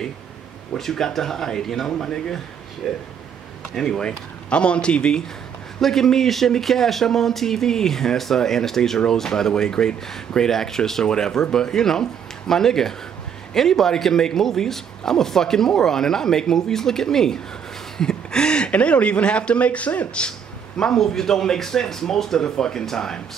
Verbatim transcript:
What you got to hide, you know, my nigga? Shit. Anyway, I'm on T V. Look at me, Shimmy Cash, I'm on T V. That's uh, Anastasia Rose, by the way, great, great actress or whatever. But, you know, my nigga, anybody can make movies. I'm a fucking moron and I make movies, look at me. And they don't even have to make sense. My movies don't make sense most of the fucking times.